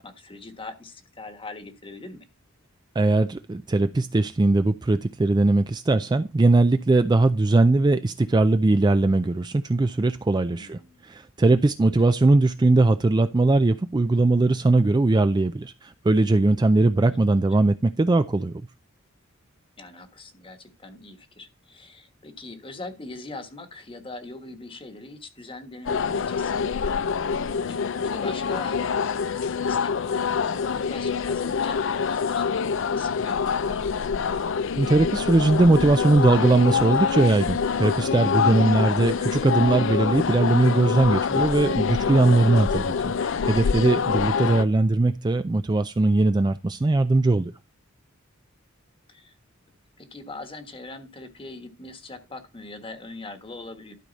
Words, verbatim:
yapmak süreci daha istikrarlı hale getirebilir mi? Eğer terapist eşliğinde bu pratikleri denemek istersen genellikle daha düzenli ve istikrarlı bir ilerleme görürsün çünkü süreç kolaylaşıyor. Terapist motivasyonun düştüğünde hatırlatmalar yapıp uygulamaları sana göre uyarlayabilir. Böylece yöntemleri bırakmadan devam etmek de daha kolay olur. Yani haklısın, gerçekten iyi fikir. Peki özellikle yazı yazmak ya da yoga gibi şeyleri hiç düzenli denemediğim için sanırım başka bir destek motivasyon kazanacak pratikleri tavsiye eder misin? Terapi sürecinde motivasyonun dalgalanması oldukça yaygın. Terapistler bu dönemlerde küçük adımlar belirleyip ilerlemeyi gözden geçiriyor ve güçlü yanlarını hatırlatıyor. Hedefleri birlikte değerlendirmek de motivasyonun yeniden artmasına yardımcı oluyor. Peki bazen çevrem terapiye gitmeye sıcak bakmıyor ya da ön yargılı olabiliyor.